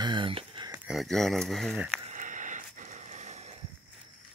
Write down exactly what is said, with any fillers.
hand and a gun over here.